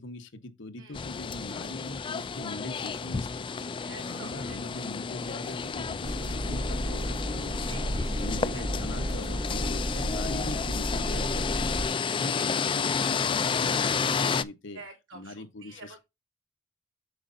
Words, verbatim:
দৃষ্টিভঙ্গি সেটি তৈরি হুম। করতে যদি নারী এবং পুরুষকে মিলে কর্মস্থলে একদম। তারা নিজের নৈতিকতাকে সেটাও যখন শিখে ফেলবে এবং নিজেকে জানার যখন প্রত্যেকটা নারী কিন্তু নিজের ক্ষমতাকে প্রমাণ করতে পারবে পৃথিবীতে একদম নারী সত্যিই পুরুষের এবং